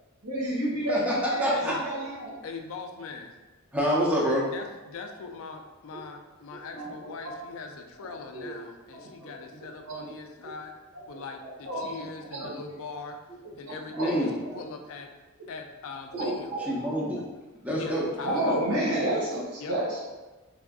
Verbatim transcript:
Hey, boss man. Huh? What's up, bro? That's, that's what my my my actual wife. She has a trailer now, and she got it set up on the inside with like the chairs and the little bar and everything. Mm. She pull up at at uh, Bingham. She mobile. That's yeah. good. Oh man, that's yep.